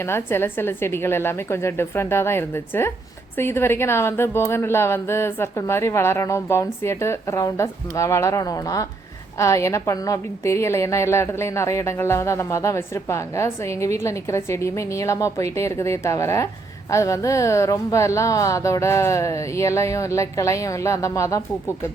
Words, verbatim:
ஏன்னா சில சில செடிகள் எல்லாமே கொஞ்சம் டிஃப்ரெண்ட்டாக தான் இருந்துச்சு. ஸோ இது வரைக்கும் நான் வந்து போகன்வில்லா வந்து சர்க்கிள் மாதிரி வளரணும், பவுன்சியாட்டு ரவுண்டாக வளரணும்னா என்ன பண்ணணும் அப்படின்னு தெரியலை. ஏன்னா எல்லா இடத்துலையும் நிறைய இடங்களில் வந்து அந்த மாதிரி தான் வச்சுருப்பாங்க. ஸோ எங்கள் வீட்டில் நிற்கிற செடியுமே நீளமாக போயிட்டே இருக்குதே தவிர அது வந்து ரொம்ப எல்லாம் அதோட இலையும் இல்லை கிளையும் இல்லை அந்த மாதிரி தான் பூ பூக்குது.